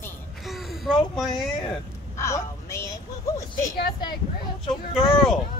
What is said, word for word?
Broke my hand. Oh, what? Man. Well, who is this? She got that grip. It's your girl.